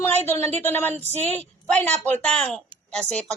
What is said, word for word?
Mga idol, nandito naman si Pineapple Tang. Kasi pag